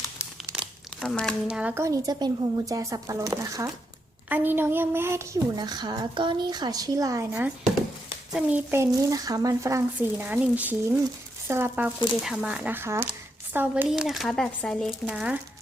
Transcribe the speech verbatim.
ประมาณนี้นะแล้วก็นี้จะเป็นพวงกุญแจสับปะรดนะคะอันนี้น้องยังไม่ให้ที่อยู่นะคะก็นี่ค่ะชื่อลายนะจะมีเป็นนี่นะคะมันฝรั่งสีนะหนึ่งชิ้นซาลาเปากูเดทามะนะคะสตรอเบอรี่นะคะแบบไซส์เล็กนะ